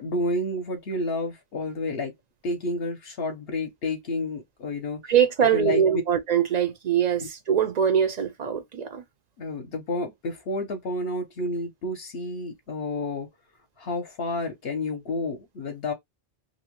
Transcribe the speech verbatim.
doing what you love all the way, like taking a short break, taking, uh, you know, Breaks if are you really like me, important. Like, yes, don't burn yourself out. Yeah. uh, the bur- before the burnout, you need to see uh, how far can you go without